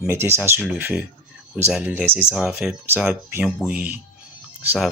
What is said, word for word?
mettez ça sur le feu. Vous allez laisser ça va faire, ça va bien bouillir. Ça